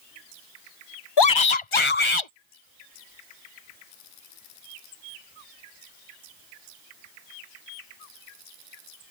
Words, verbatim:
What are you doing?